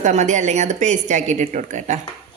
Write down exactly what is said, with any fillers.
മതി, അല്ലെങ്കിൽ അത് പേസ്റ്റ് ആക്കിയിട്ട് ഇട്ട് കൊടുക്കാം കേട്ടോ.